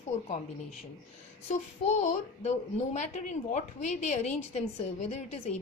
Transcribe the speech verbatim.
four combination. So four, the no matter in what way they arrange themselves, whether it is A